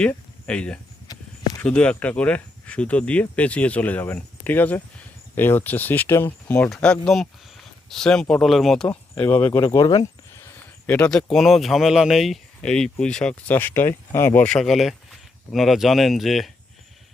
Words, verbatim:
দিয়ে এই যে শুধু একটা করে সুতো দিয়ে পেঁচিয়ে চলে যাবেন। ঠিক আছে, এই হচ্ছে সিস্টেম, একদম সেম পটলের মতো এইভাবে করে করবেন। এটাতে কোনো ঝামেলা নেই এই পুঁই শাক চাষটায়। হ্যাঁ, বর্ষাকালে আপনারা জানেন যে